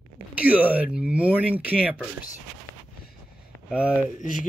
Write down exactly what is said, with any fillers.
Good morning, campers. Uh, as you can